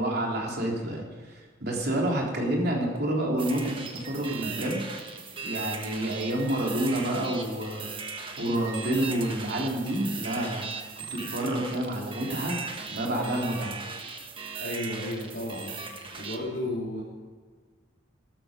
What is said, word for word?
على اللي حصلت له يعني. بس بقى لو هتكلمني عن الكورة بقى والمتعة التفرج الجد يعني أيام مارادونا بقى ورونالدينيو والعالم دي، لا كنت بتتفرج فاهم على متعة ما بعدها متعة. أيوه أيوه طبعا. برضه